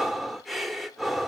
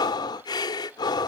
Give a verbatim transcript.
(no speech)